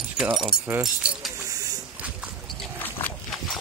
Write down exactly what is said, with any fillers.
Let's get that on first.